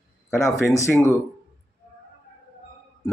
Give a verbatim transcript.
కానీ ఆ ఫెన్సింగ్